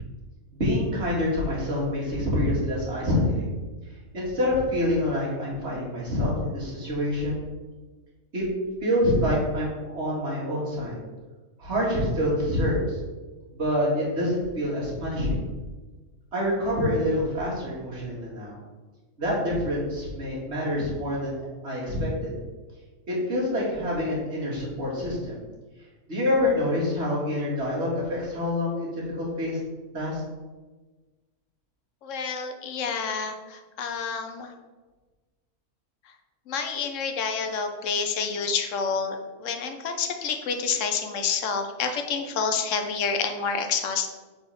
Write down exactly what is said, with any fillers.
Being kinder to myself makes the experience less isolating. Instead of feeling like I'm fighting myself in this situation, it feels like I'm on my own side. Hardship still hurts, but it doesn't feel as punishing. I recover a little faster emotionally now. That difference may, matters more than I expected. It feels like having an inner support system. Do you ever notice how inner dialogue affects how long a difficult phase lasts? Well, yeah. Um, my inner dialogue plays a huge role. When I'm constantly criticizing myself, everything feels heavier and more exhausting.